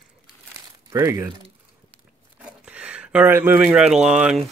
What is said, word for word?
Very good. All right, moving right along.